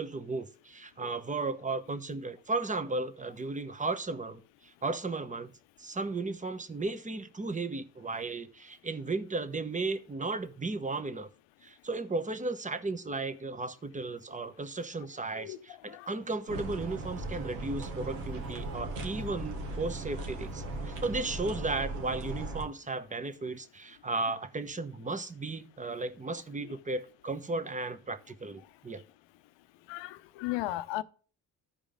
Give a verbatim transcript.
to move, uh, work, or concentrate. For example, uh, during hot summer, hot summer months, some uniforms may feel too heavy, while in winter they may not be warm enough. So, in professional settings like uh, hospitals or construction sites, like uncomfortable uniforms can reduce productivity or even pose safety risks. So, this shows that while uniforms have benefits, uh, attention must be uh, like must be to pay comfort and practical. Yeah. Yeah,